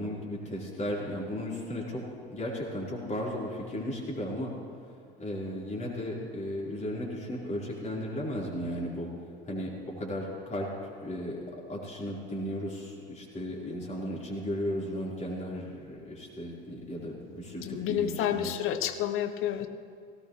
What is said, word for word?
bunun gibi testler, yani bunun üstüne çok gerçekten çok bariz bir fikirmiş gibi ama e, yine de e, üzerine düşünüp ölçeklendirilemez mi yani bu? Hani o kadar kalp e, atışını dinliyoruz, işte insanların içini görüyoruz, röntgenler işte ya da bir sürü bilimsel bir sürü açıklama yapıyoruz.